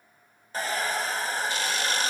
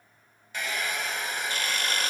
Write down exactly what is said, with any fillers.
(no speech)